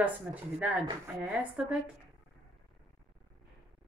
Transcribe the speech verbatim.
Próxima atividade é esta daqui.